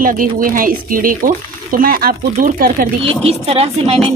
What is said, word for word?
लगे हुए हैं इस कीड़े को, तो मैं आपको दूर कर कर दी। किस तरह से मैंने